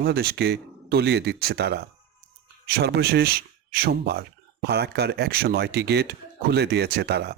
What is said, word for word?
বাংলাদেশকে তলিয়ে দিচ্ছে তারা। সর্বশেষ সোমবার ফারাক্কার একশো নয়টি গেট খুলে দিয়েছে তারা।